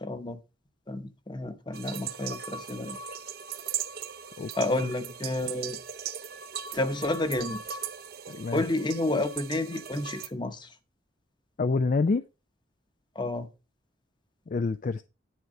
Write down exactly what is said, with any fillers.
شاء الله. فالنعمة خير الأسئلة. أقول لك طب السؤال ده جامد. قول لي إيه هو أول نادي أنشئ في مصر؟ أول نادي اه الترس